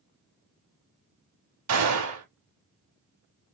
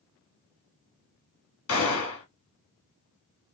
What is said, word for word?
(no speech)